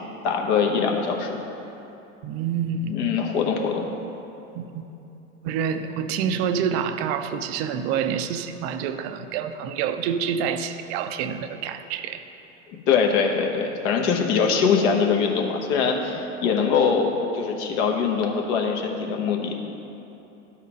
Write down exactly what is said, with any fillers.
打个一两个小时，嗯嗯，活动活动。我觉得我听说就打高尔夫，其实很多人也是喜欢，就可能跟朋友就聚在一起聊天的那个感觉。对对对对，反正就是比较休闲的一个运动嘛，虽然也能够就是起到运动和锻炼身体的目的。